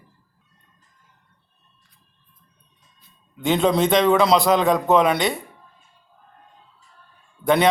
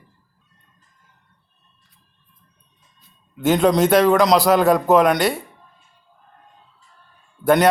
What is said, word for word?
దీంట్లో మిగతావి కూడా మసాలాలు కలుపుకోవాలండి. ధనియా